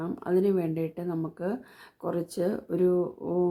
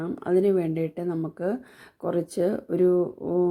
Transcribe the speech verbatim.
അതിന് വേണ്ടിയിട്ട് നമുക്ക് കുറച്ച് ഒരു